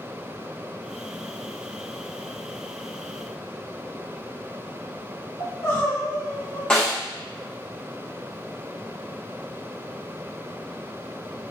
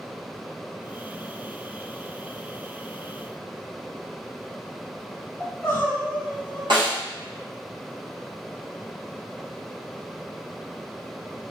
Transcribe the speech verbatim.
(no speech)